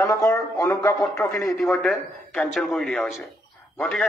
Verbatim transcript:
তেওঁলোকৰ অনুজ্ঞাপত্ৰখিনি ইতিমধ্যে কেনচেল কৰি দিয়া হৈছে। গতিকে